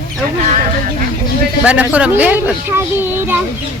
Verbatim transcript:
Bana foram ver?